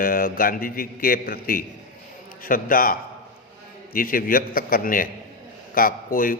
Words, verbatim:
गांधी जी के प्रति श्रद्धा जिसे व्यक्त करने का कोई